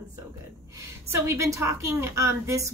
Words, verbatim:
So good. So we've been talking um, this